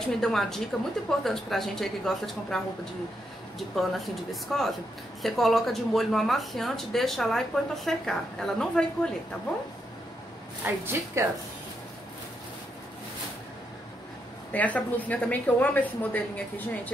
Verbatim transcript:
Me deu uma dica muito importante pra gente aí que gosta de comprar roupa de, de pano assim de viscose. Você coloca de molho no amaciante, deixa lá e põe pra secar. Ela não vai encolher, tá bom? Aí, dicas. Tem essa blusinha também que eu amo esse modelinho aqui, gente.